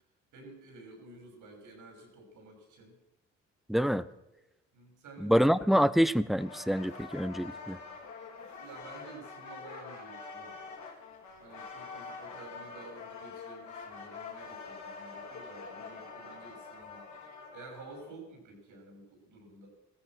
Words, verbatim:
Hem e, uyuruz belki enerji toplamak için. Değil mi? Hı, sen ne Barınak mı düşünüyorsun? ateş mi pen- sence peki öncelikli? Ya bence ısınma daha önemli ısınma. Hani çünkü mutlaka günü daha orada geçirebilirsin. Barınmayı da çözmen gerekiyor da öncelikle bence ısınma. Eğer hava soğuk mu peki yani bu durumda?